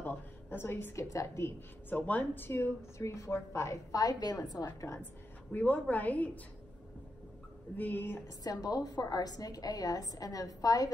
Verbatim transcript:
That's why you skip that D. So one, two, three, four, five, five valence electrons. We will write the symbol for arsenic, A S, and then five